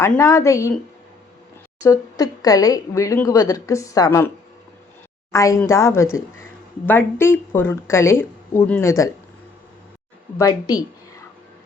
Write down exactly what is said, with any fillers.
அனாதையின் சொத்துக்களை விழுங்குவதற்கு சமம். ஐந்தாவது, வட்டி பொருட்களை உண்ணுதல். வட்டி